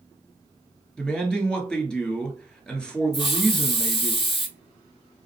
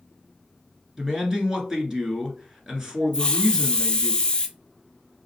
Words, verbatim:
demanding what they do and for the reason they do.